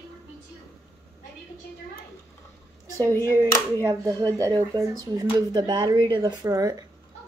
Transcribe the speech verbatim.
So here we have the hood that opens. We've moved the battery to the front.